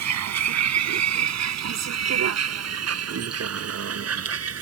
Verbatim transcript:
Asik kira.